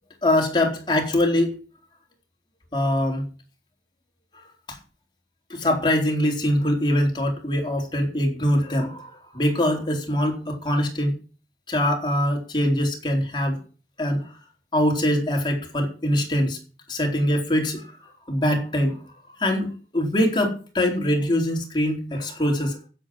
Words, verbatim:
uh, steps actually um, surprisingly simple, even thought we often ignore them because a small uh, constant cha- uh, changes can have an outsized effect. For instance, setting a fixed bedtime and wake up time, reducing screen exposures,